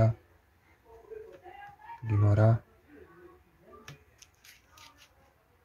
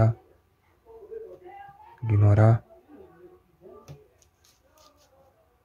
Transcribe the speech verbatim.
Gimora.